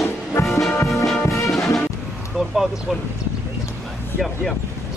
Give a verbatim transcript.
โดนเป้าทุกคนเยี่ยมเยี่ยม